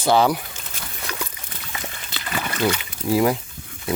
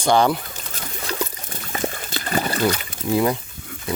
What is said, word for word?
สามมีไหม